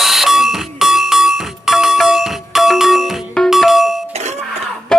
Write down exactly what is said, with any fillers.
(no speech)